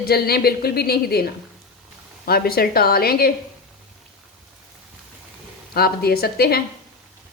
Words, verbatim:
जलने बिल्कुल भी नहीं देना। अब इसे टालेंगे, आप दे सकते हैं।